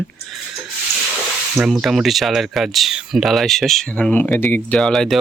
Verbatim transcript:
আমরা মোটামুটি চালের কাজ ডালাই শেষ, এখন এদিকে ডালাই দেওয়া